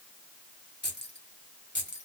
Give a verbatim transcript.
(no speech)